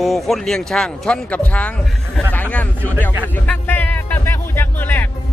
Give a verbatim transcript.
โอ้คนเลี้ยงช้างช้อนกับช้างสายงานอยู่ด้วยกันตั้งแต่ตั้งแต่หูจักมือแรก